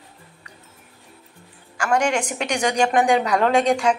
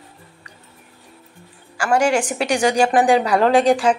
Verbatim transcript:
আমার এই রেসিপিটি যদি আপনাদের ভালো লেগে থাকে